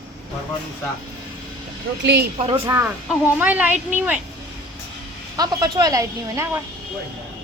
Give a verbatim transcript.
પરવાનું શાક, રોટલી, પરોઠા. હોમાય લાઈટ નહીં હોય. હા પપ્પા, છો લાઈટ નહીં હોય ના હોય.